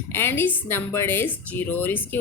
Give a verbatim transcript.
and is numbered as zero और इसके